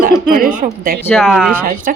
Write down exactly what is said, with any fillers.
তারপরে সব দেখো সাজটা